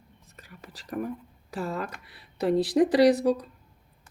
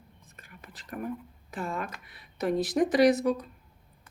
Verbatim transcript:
з крапочками. Так, тонічний тризвук.